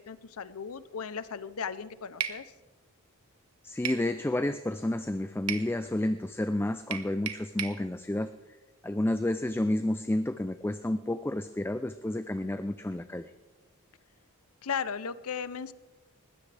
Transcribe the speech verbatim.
en tu salud o en la salud de alguien que conoces? Sí, de hecho, varias personas en mi familia suelen toser más cuando hay mucho smog en la ciudad. Algunas veces yo mismo siento que me cuesta un poco respirar después de caminar mucho en la calle. Claro, lo que mencionas